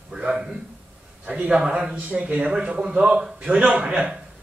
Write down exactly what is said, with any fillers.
물론 자기가 말한 이 신의 개념을 조금 더 변형하면